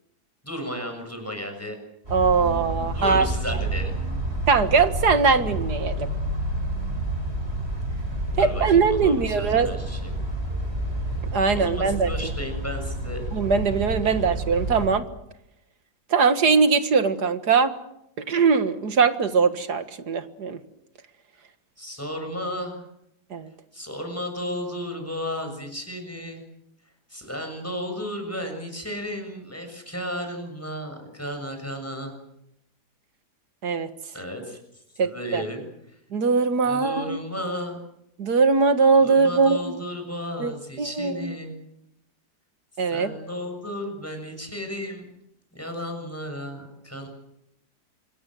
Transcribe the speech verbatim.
Durma Yağmur Durma geldi. Oo, Buyurun harika. sizler de. Kanka senden dinleyelim. Hep Dur bakayım benden o zaman bir dinliyoruz. sözünü açayım. En Aynen ben de basit açıyorum. başlayıp ben size Oğlum ben de bilemedim ben de açıyorum tamam. Tamam şeyini geçiyorum kanka. Bu şarkı da zor bir şarkı şimdi. Benim. sorma, Evet. sorma doldur boğaz içini. Sen doldur ben içerim efkarınla kana kana. Evet. Evet, size Çok güzel. gelelim. Durma, Durma, durma doldur durma bu doldur boğaz içini. içini. Evet. Sen doldur ben içerim yalanlara kan.